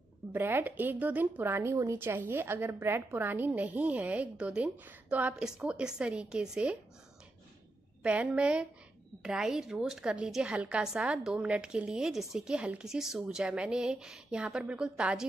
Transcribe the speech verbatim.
Bread एक दो दिन पुरानी होनी चाहिए। अगर ब्रेड पुरानी नहीं है एक दो दिन, तो आप इसको इस तरीके से पैन में ड्राई रोस्ट कर लीजिए हल्का सा दो मिनट के लिए, जिससे कि हल्की सी सूख जाए। मैंने यहाँ पर बिल्कुल ताज़ी